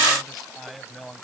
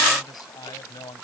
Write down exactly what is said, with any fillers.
I have no